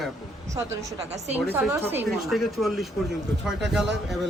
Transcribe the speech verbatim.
সতেরোশো টাকা same colour same তিরিশ থেকে চুয়াল্লিশ পর্যন্ত ছয়টা কালার